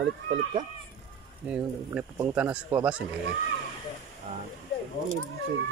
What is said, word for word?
Palit-palit ka? Yung napupunta na sa kuwabasin eh. Ah,